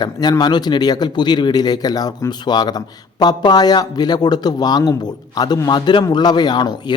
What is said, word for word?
ഞാൻ മനോജ് നെടിയാക്കൽ. പുതിയൊരു വീഡിയോയിലേക്ക് എല്ലാവർക്കും സ്വാഗതം. പപ്പായ വില കൊടുത്ത് വാങ്ങുമ്പോൾ അത് മധുരമുള്ളവയാണോ